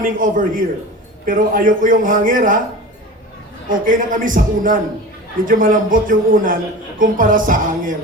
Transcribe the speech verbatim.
over here. Pero ayoko yung hangir, ha? Okay na kami sa unan. Medyo malambot yung unan kumpara sa hangir.